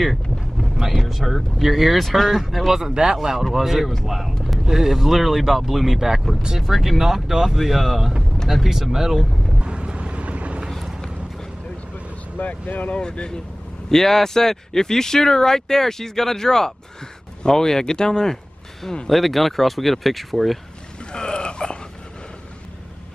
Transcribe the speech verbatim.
Here. My ears hurt. Your ears hurt? It wasn't that loud, was it? It was loud. It, it literally about blew me backwards. It freaking knocked off the uh, that piece of metal. You just put this smack down on her, didn't you? Yeah, I said if you shoot her right there, she's gonna drop. Oh yeah, get down there. Hmm. Lay the gun across. We'll get a picture for you.